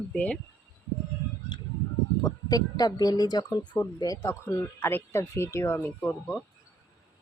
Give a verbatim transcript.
ফুটবে, প্রত্যেকটা বেলি যখন ফুটবে তখন আরেকটা ভিডিও আমি করব।